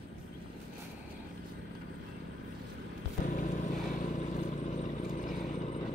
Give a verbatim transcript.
(no speech)